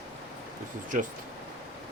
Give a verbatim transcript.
This is just